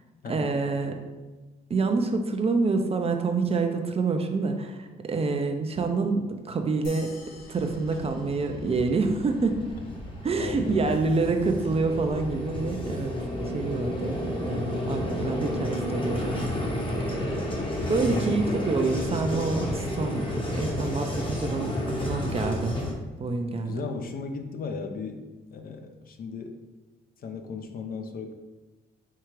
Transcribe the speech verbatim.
Ee, Yanlış hatırlamıyorsam, yani tam hikayeyi hatırlamıyorum şimdi de. Ee, nişanlın kabile tarafında kalmayı yeğliyor. Yerlilere katılıyor falan gibi. Hani, evet, şey vardı yani. Arka planda hikayesi de var. Böyle keyifli bir oyun. Sen o son şeyden bahsedince bana aklıma geldi. Bu oyun Güzel, geldi. hoşuma gitti bayağı bir. e, şimdi seninle konuşmamdan sonra